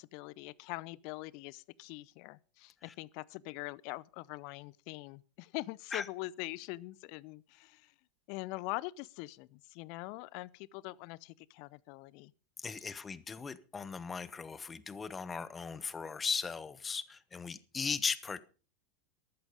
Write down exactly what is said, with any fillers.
responsibility, accountability is the key here. I think that's a bigger o overlying theme in civilizations and and a lot of decisions, you know? Um, people don't wanna take accountability. I if we do it on the micro, if we do it on our own for ourselves, and we each part